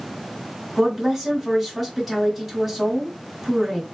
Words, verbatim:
God bless him for his hospitality to us all. Pureg.